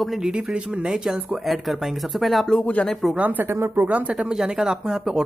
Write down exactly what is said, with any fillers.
अपने DD free dish में नए चैनल्स को ऐड कर पाएंगे। सबसे पहले आप लोगों को जाना है प्रोग्राम सेटअप में। प्रोग्राम सेटअप में जाने के बाद आपको यहाँ पे